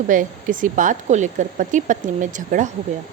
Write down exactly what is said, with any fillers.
सुबह किसी बात को लेकर पति पत्नी में झगड़ा हो गया।